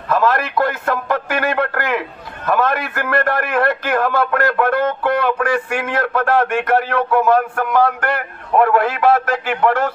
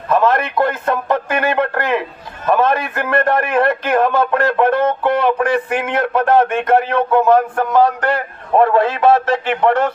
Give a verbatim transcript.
हमारी कोई संपत्ति नहीं बट रही। हमारी जिम्मेदारी है कि हम अपने बड़ों को, अपने सीनियर पदाधिकारियों को मान सम्मान दें। और वही बात है कि बड़ों